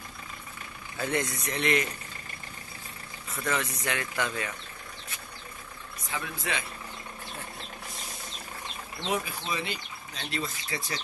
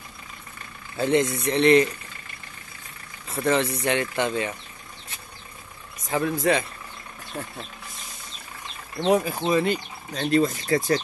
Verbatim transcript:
علي عزيز عليه الخضره وعزيز عليه الطبيعه. اصحاب المزاح. المهم اخواني عندي واحد الكتاكيت